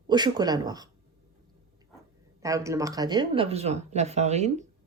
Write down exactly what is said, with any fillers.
au chocolat noir. Le المقادير, on a besoin de la farine,